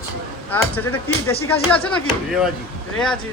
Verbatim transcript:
আচ্ছা, যেটা কি দেশি খাসি আছে নাকি? রেওয়াজি। রেওয়াজি